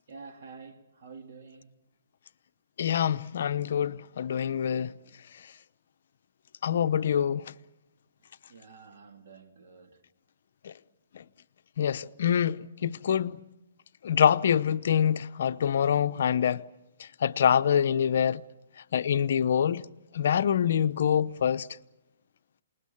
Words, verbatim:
Yeah, hi. How are you doing? Yeah, I'm good, uh, doing well. How about you? Yeah, I'm doing good. Yes, mm, if could drop everything uh, tomorrow and uh, uh, travel anywhere uh, in the world, where will you go first?